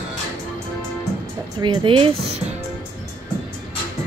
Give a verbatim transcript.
Got three of these.